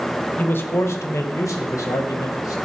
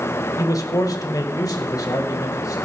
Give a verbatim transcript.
He was forced to make use of his argument